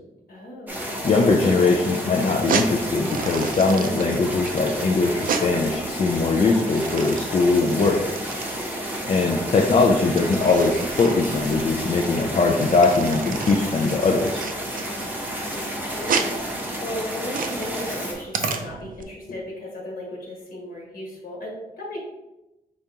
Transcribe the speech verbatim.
Younger generations might not be interested because dominant languages like English or Spanish seem more useful for school and work. And technology doesn't always support these languages, making it hard to document and teach them to others. Well, not be interested because other languages seem more useful, and that makes